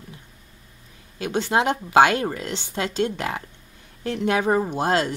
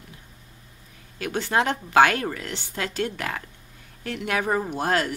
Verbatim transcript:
It was not a virus that did that. It never was.